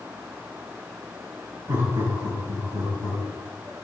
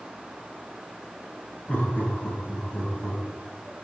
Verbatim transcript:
(no speech)